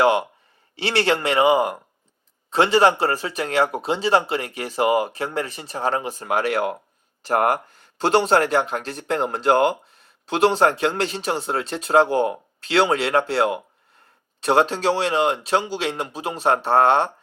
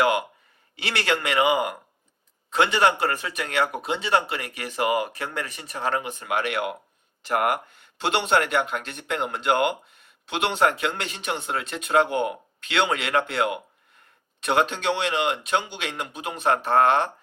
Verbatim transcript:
이미 경매는 건저당권을 설정해갖고 건저당권에 대해서 경매를 신청하는 것을 말해요. 자, 부동산에 대한 강제 집행은 먼저 부동산 경매 신청서를 제출하고 비용을 연합해요. 저 같은 경우에는 전국에 있는 부동산 다